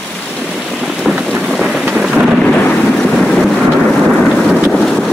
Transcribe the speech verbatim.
(no speech)